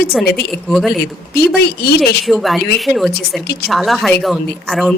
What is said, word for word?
అనేది ఎక్కువగా లేదు. పి బై ఈ రేషియో వాల్యుయేషన్ వచ్చేసరికి చాలా హైగా ఉంది, అరౌండ్